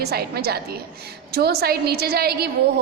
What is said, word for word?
Side में जाती है। जो साइड नीचे जाएगी वो